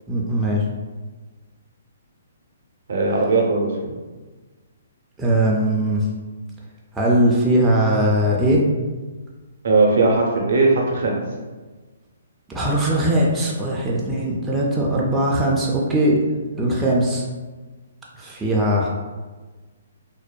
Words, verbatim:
م- ماشي. آه، عربيات ولا مسؤول؟ أم... هل فيها ايه؟ آه، فيها حرف الايه، الحرف الخامس. الحرف الخامس، واحد اتنين تلاتة أربعة خمسة، أوكي. الخامس. فيها